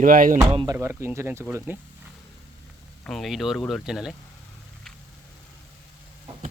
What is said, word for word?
ఇరవై ఐదు నవంబర్ వరకు ఇన్సూరెన్స్ కూడా ఉంది. ఈ డోర్ కూడా ఒరిజినలే.